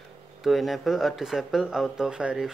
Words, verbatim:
To enable or disable auto verify